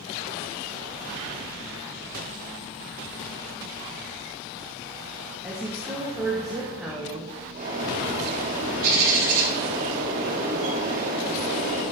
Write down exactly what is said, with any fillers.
As he still heard Zip howling,